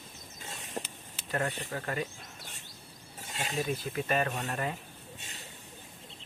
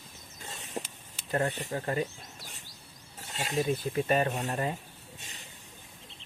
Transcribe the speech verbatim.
तर अशा प्रकारे आपली रेसिपी तयार होणार आहे.